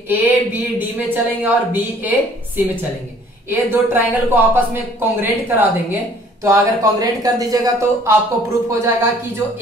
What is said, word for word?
A B D में चलेंगे और बी ए सी में चलेंगे। ये दो ट्राइंगल को आपस में कॉन्ग्रेंट करा देंगे। तो अगर कॉन्ग्रेंट कर दीजिएगा तो आपको प्रूफ हो जाएगा कि जो